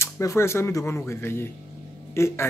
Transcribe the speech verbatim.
Mes frères et sœurs, nous devons nous réveiller et